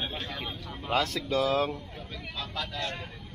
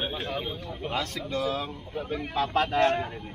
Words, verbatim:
Asik dong. Papat